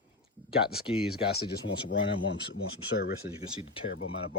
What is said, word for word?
got the skis. Guy said just want some running, want some, want some service. As you can see, the terrible amount of